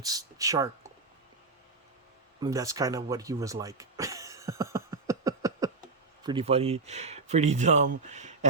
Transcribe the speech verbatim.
shark. And that's kind of what he was like. Pretty funny, pretty dumb.